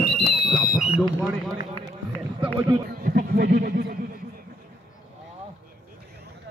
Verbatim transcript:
Lomba ni. Tak wujud, tak wujud.